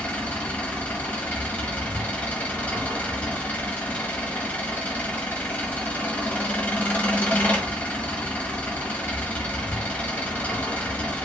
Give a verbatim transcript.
(no speech)